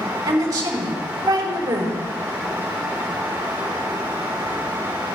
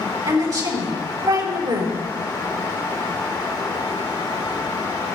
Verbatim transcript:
and the chimney right in the room.